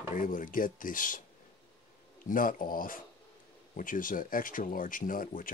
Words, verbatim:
we're able to get this nut off, which is an extra large nut, which